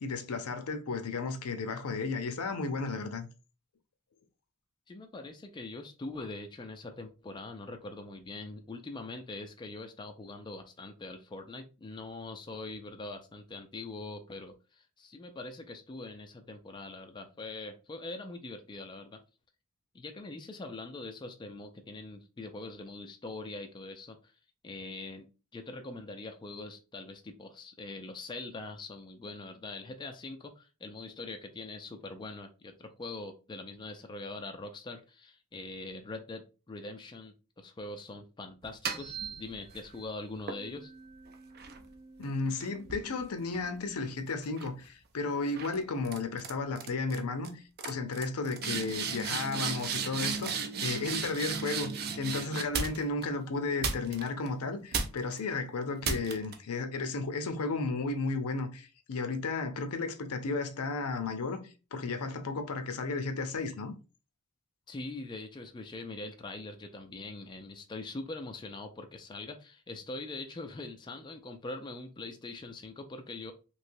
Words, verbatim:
y desplazarte, pues digamos que debajo de ella. Y estaba muy buena, la verdad. Sí, me parece que yo estuve de hecho en esa temporada, no recuerdo muy bien. Últimamente es que yo he estado jugando bastante al Fortnite. No soy, verdad, bastante antiguo, pero sí me parece que estuve en esa temporada, la verdad. Fue, fue, era muy divertida, la verdad. Y ya que me dices hablando de esos demo que tienen videojuegos de modo historia y todo eso, eh, yo te recomendaría juegos tal vez tipos eh, los Zelda, son muy buenos, ¿verdad? El G T A cinco, el modo historia que tiene es súper bueno. Y otro juego de la misma desarrolladora Rockstar, eh, Red Dead Redemption, los juegos son fantásticos. Dime, ¿te has jugado alguno de ellos? Mm, sí, de hecho tenía antes el G T A cinco, pero igual y como le prestaba la Play a mi hermano, pues entre esto de que viajábamos y todo esto, eh, él perdió el juego, entonces realmente nunca lo pude terminar como tal, pero sí recuerdo que e- eres un, jue- es un juego muy muy bueno, y ahorita creo que la expectativa está mayor, porque ya falta poco para que salga el G T A seis, ¿no? Sí, de hecho escuché, miré el tráiler yo también, eh, estoy súper emocionado porque salga. Estoy de hecho pensando en comprarme un PlayStation cinco porque yo